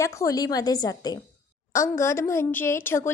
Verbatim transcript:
त्या खोलीमध्ये जाते. अंगद म्हणजे छकुली